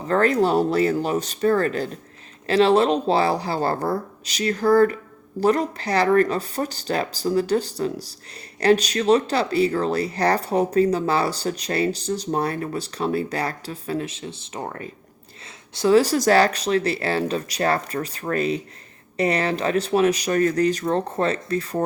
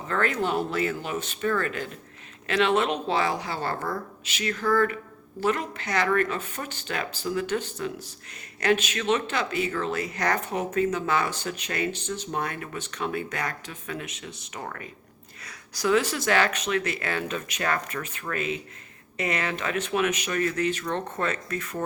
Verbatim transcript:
very lonely and low-spirited. In a little while, however, she heard little pattering of footsteps in the distance, and she looked up eagerly, half hoping the mouse had changed his mind and was coming back to finish his story. So this is actually the end of chapter three, and I just want to show you these real quick before